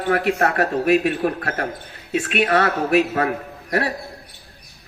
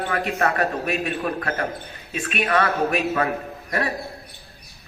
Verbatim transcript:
की ताकत हो गई बिल्कुल खत्म, इसकी आंख हो गई बंद, है ना।